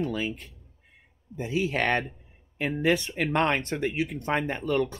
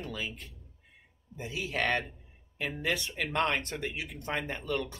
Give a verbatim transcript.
link that he had in this in mind so that you can find that little